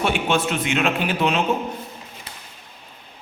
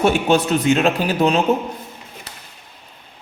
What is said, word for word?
equals to zero रखेंगे दोनों को,